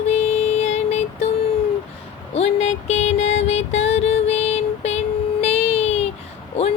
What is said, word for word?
அனைத்தும் உனக்கெனவே தருவேன் பெண்ணே.